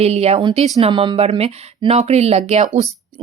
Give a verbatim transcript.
लिया, उनतीस नवंबर में नौकरी लग गया। उस